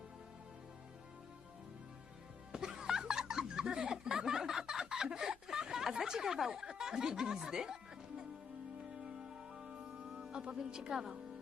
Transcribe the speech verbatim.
A znacie kawał Dwie glizdy? Opowiem ci kawał.